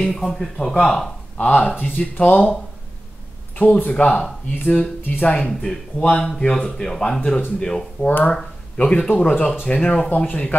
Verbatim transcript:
컴퓨터가 아 디지털 tools가 is designed 고안되어졌대요. 만들어진대요. for 여기도 또 그러죠. general function이니까